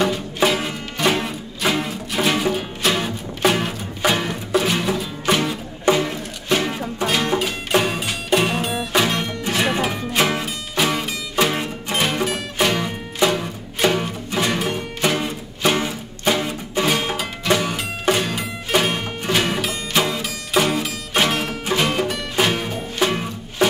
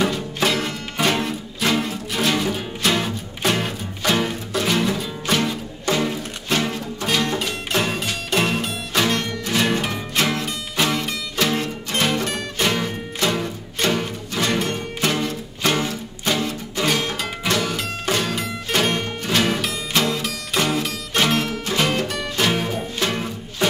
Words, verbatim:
(no speech)